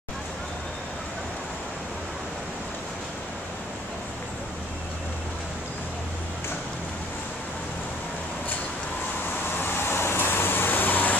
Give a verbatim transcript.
(no speech)